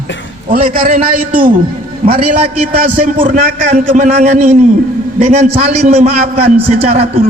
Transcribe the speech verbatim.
Oleh karena itu, marilah kita sempurnakan kemenangan ini dengan saling memaafkan secara tulus.